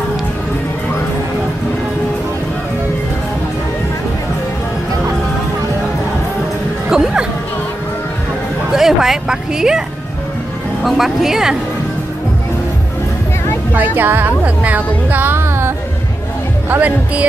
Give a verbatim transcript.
Cúm à? Cái phải bạc khía, con bạc khía à. Hội chợ ẩm thực nào cũng có. Ở bên kia